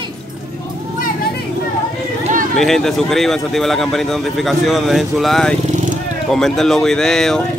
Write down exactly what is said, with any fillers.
Mi gente, suscríbanse, activen la campanita de notificaciones, dejen su like, comenten los videos.